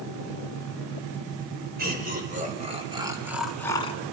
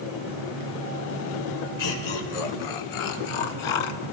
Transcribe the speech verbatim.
(no speech)